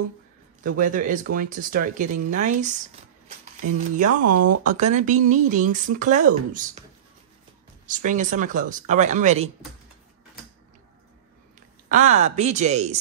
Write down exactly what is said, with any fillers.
The weather is going to start getting nice, and y'all are gonna be needing some clothes. Spring and summer clothes. All right, I'm ready. Ah, B J's.